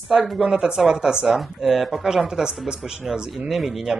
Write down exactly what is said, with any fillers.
Tak wygląda ta cała taca. Pokażę Wam teraz to bezpośrednio z innymi liniami